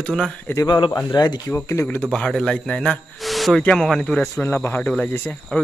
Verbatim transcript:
तो ना एतिबा अलप अंद्राय दिखिबो केले गले तो बाहर लाइट नाय ना तो इतिया मोहानी तो रेस्टोरेंट ला बाहर ओलाई जैसे।